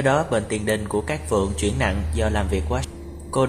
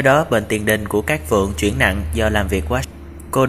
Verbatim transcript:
đó bệnh tiền đình của Cát Phượng chuyển nặng do làm việc quá. Cô